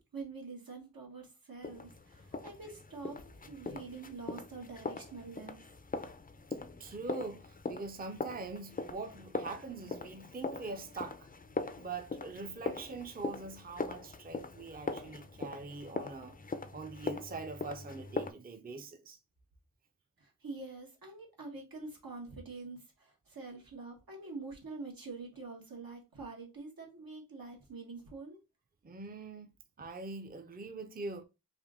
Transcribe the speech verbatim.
When we listen to ourselves and we stop feeling lost or directionless. True, because sometimes what happens is we think we are stuck, but reflection shows us how much strength we actually carry on a on the inside of us on a day-to-day basis. Yes, and it awakens confidence, self love, and emotional maturity also, like qualities that make life meaningful. Mm, I agree with you.